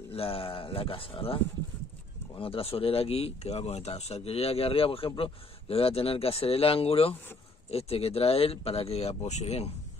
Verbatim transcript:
la, la casa, ¿verdad? Con otra solera aquí que va a conectar. O sea, que llega aquí arriba, por ejemplo, le voy a tener que hacer el ángulo este que trae él para que apoye bien.